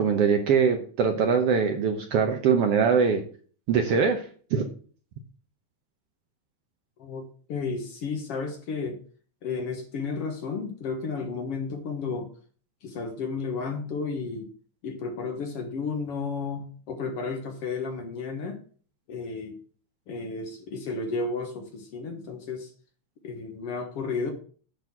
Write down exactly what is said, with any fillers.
recomendaría que trataras de, de buscar la manera de, de ceder. Ok, sí, sabes que eh, en eso tienes razón. Creo que en algún momento cuando quizás yo me levanto y, y preparo el desayuno o preparo el café de la mañana eh, es- y se lo llevo a su oficina, entonces eh, me ha ocurrido.